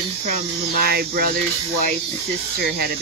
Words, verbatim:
from my brother's wife's sister had a